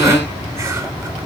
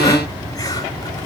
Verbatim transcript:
(no speech)